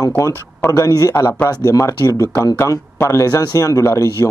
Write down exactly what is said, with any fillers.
rencontre organisée à la place des martyrs de Kankan par les enseignants de la région.